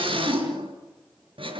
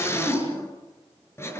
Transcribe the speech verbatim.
(no speech)